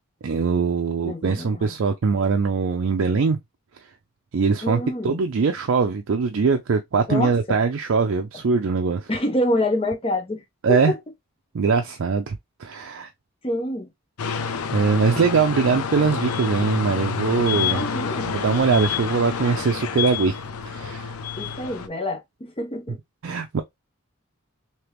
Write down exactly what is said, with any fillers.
Eu conheço um Legal. pessoal que mora no, em Belém e eles falam que Hum, todo dia chove, todo dia, que quatro e meia da nossa, tarde chove, é absurdo o negócio. tem um horário marcado. É, engraçado. Sim, É, mas legal, obrigado pelas dicas aí, Maria. Eu vou, imagina. vou dar uma olhada, acho que eu vou lá conhecer Superagui. Isso aí, vai lá.